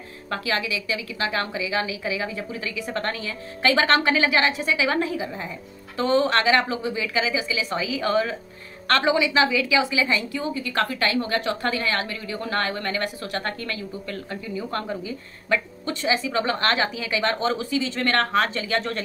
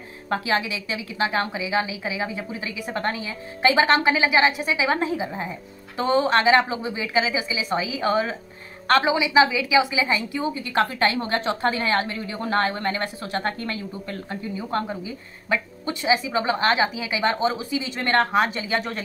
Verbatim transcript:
बाकी आगे देखते हैं अभी कितना काम करेगा नहीं करेगा, अभी जब पूरी तरीके से पता नहीं है। कई बार काम करने लग जा रहा है अच्छे से, कई बार नहीं कर रहा है। तो अगर आप लोग वेट कर रहे थे उसके लिए सॉरी, और आप लोगों ने इतना वेट किया उसके लिए थैंक यू, क्योंकि काफी टाइम हो गया, चौथा दिन है आज मेरी वीडियो को ना आए हुए। मैंने वैसे सोचा था कि मैं यूट्यूब पे कंटिन्यू काम करूंगी, बट कुछ ऐसी प्रॉब्लम आ जाती है कई बार, और उसी बीच में मेरा हाथ जल गया जो